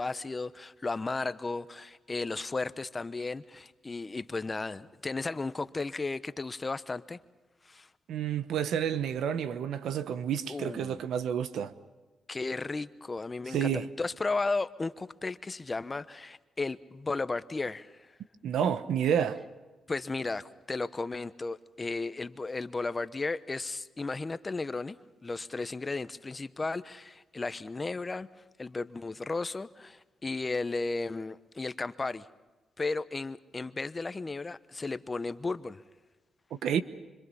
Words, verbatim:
ácido, lo amargo, eh, los fuertes también. Y, y pues nada, ¿tienes algún cóctel que, que te guste bastante? Mm, puede ser el Negroni o alguna cosa con whisky, creo que es lo que Uh, más me gusta. qué rico, a mí me encanta. ¿Tú has Sí, probado un cóctel que se llama el Boulevardier? no, ni idea. Pues mira, te lo comento. eh, el, bo- el Boulevardier es, imagínate el Negroni, los tres ingredientes principal, la ginebra, el vermouth rosso y el, em, y el Campari. Pero en, en vez de la ginebra se le pone bourbon. Ok.